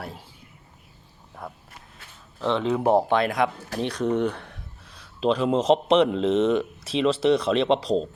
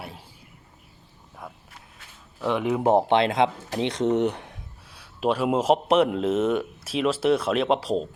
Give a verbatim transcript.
นะครับเออลืมบอกไปนะครับอันนี้คือตัวเทอร์โมคอปเปิลหรือที่โรสเตอร์เขาเรียกว่าโผบ